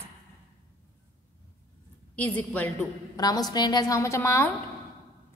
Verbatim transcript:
is equal to, Ramu's friend has how much amount?